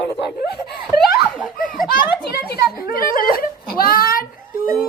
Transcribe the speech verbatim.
One, two.